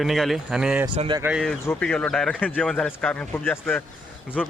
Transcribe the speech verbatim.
निघाली आणि संध्याकाळी झोपी गेलो डायरेक्ट जेवण झाल्यास, कारण खूप जास्त झोप